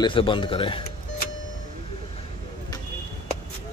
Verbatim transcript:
से बंद करें।